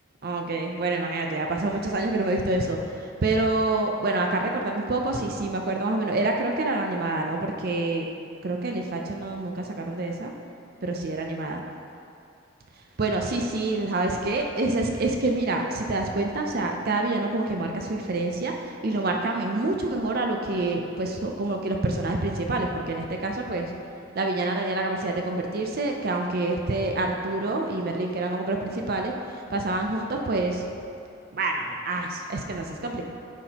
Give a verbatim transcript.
Ok, bueno, imagínate, ya pasó muchos años que no he visto eso. Pero bueno, acá recordando un poco, sí, sí, me acuerdo más o menos. Era, creo que era la animada, ¿no? Porque creo que live action no, nunca sacaron de esa, pero sí era animada. Bueno, sí, sí, ¿sabes qué? Es, es, es que mira, si te das cuenta, o sea, cada villano como que marca su diferencia y lo marca muy- mucho mejor a lo que, pues, so- como que los personajes principales, porque en este caso, pues, la villana tenía la capacidad de convertirse, que aunque este Arturo y Merlin, que eran como que los principales, pasaban juntos, pues, bueno, ah, es que no sé, es complicado.